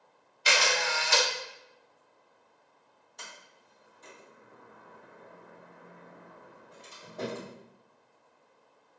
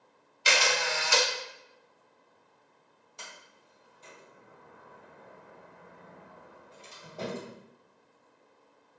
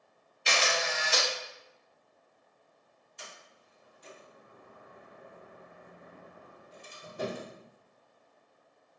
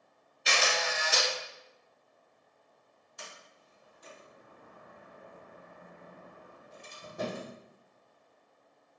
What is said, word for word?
(no speech)